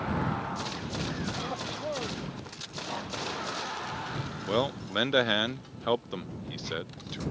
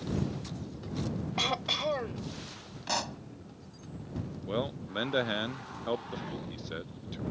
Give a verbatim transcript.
Well, lend a hand, help them, he said.